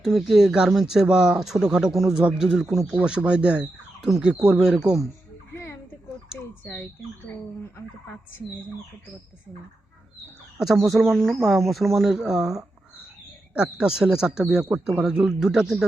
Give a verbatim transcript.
তুমি কি গার্মেন্টসে বা ছোটখাটো কোনো জব যদি কোনো প্রবাসী ভাই দেয় তুমি কি করবে এরকম? হ্যাঁ আমি তো করতেই চাই, কিন্তু আমি তো পাচ্ছি না, এই জন্য করতে পারতেছি না। আচ্ছা, মুসলমান মুসলমানের একটা ছেলে চারটা বিয়ে করতে পারে, দুটা তিনটা